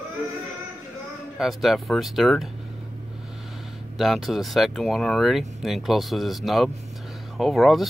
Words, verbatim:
Past that first third, down to the second one already, and close to this nub. Overall, this